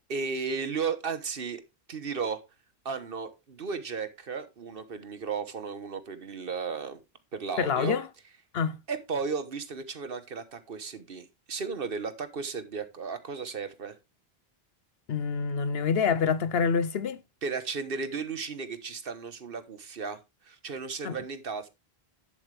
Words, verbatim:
E li ho- anzi, ti dirò, hanno due jack, uno per il microfono e uno per il, per Per l'audio. l'audio? Ah. E poi ho visto che c'avevano anche l'attacco U S B. Secondo te l'attacco U S B a, co- a cosa serve? Mm, non ne ho idea, per attaccare all'U S B? Per accendere due lucine che ci stanno sulla cuffia. Cioè non serve a Ah, nient'altro.